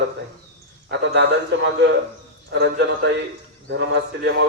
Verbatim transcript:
आता दादांच्या माग रंजनाताई धर्माशील